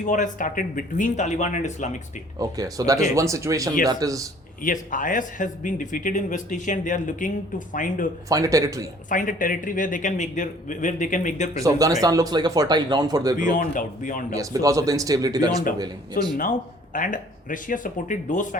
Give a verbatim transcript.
war has started between Taliban and Islamic State. Okay, so that okay. is one situation yes. that is... Yes, I S has been defeated in West Asia, and they are looking to find a, find a territory. Find a territory where they can make their where they can make their presence. So Afghanistan right. looks like a fertile ground for their beyond growth. doubt, beyond doubt. Yes, because so, of the instability that is prevailing. Yes. So now, and Russia supported those